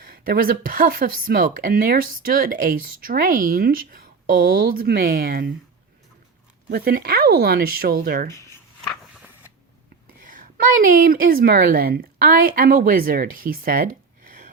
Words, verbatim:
There was a puff of smoke, and there stood a strange old man with an owl on his shoulder. "My name is Merlin. I am a wizard," he said.